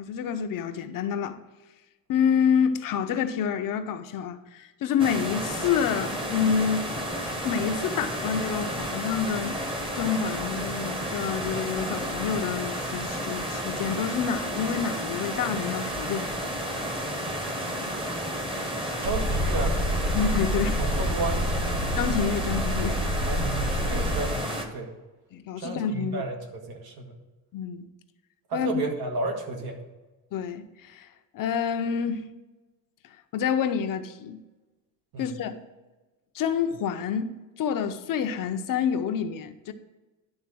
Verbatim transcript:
所以这个是比较简单的了。嗯，好，这个题有点有点搞笑啊，就是每一次，嗯，每一次打断这个皇上的甄嬛的这个小朋友的时时间都是哪因为哪一位大人要出现？嗯，对对，张廷玉，张廷玉。对，老是张廷玉拜人求见，是的。嗯，他特别烦，老是求见。对。嗯，我再问你一个题，就是甄嬛做的岁寒三友里面，这